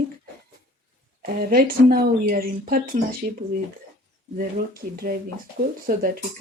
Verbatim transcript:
Uh, right now we are in partnership with the Rocky Driving School so that we can